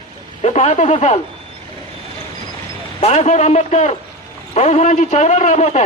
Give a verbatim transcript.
हे पाहतच असाल बाळासाहेब आंबेडकर बहुजनांची चळवळ राबवत आहेत.